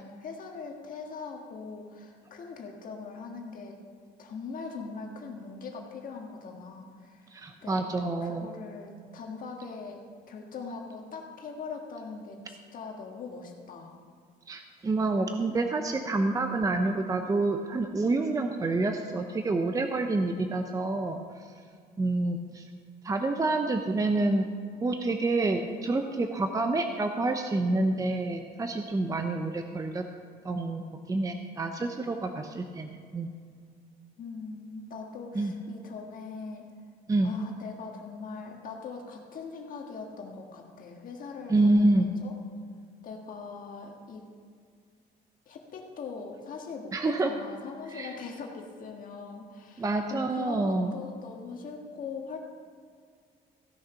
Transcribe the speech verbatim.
회사를 퇴사하고 큰 결정을 하는 게 정말 정말 큰 용기가 필요한 거잖아. 맞아. 근데 그거를 단박에 결정하고 딱 해버렸다는 게 진짜 너무 멋있다. 고마워. 근데 사실 단박은 아니고 나도 한 오, 육 년 걸렸어. 되게 오래 걸린 일이라서, 음, 다른 사람들 눈에는 뭐 되게 저렇게 과감해? 라고 할 수 있는데 사실 좀 많이 오래 걸렸던 거긴 해. 나 스스로가 봤을 때는. 음, 음, 나도 음, 이전에, 아, 음, 내가 정말, 나도 같은 생각이었던 것 같아. 회사를 다니면서 음, 내가 이 햇빛도 사실 못 보잖아. 사무실에 계속 있으면. 맞아. 어, 그런 것도 너무 싫고,